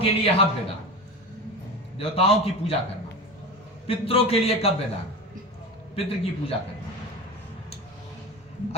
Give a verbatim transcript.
के लिए हब बेदान, देवताओं की पूजा करना। पितरों के लिए कब बेदान? पितृ की पूजा करना।